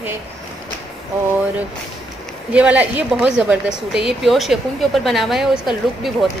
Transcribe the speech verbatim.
है। और ये वाला ये बहुत ज़बरदस्त सूट है, ये प्योर शिफॉन के ऊपर बना हुआ है और इसका लुक भी बहुत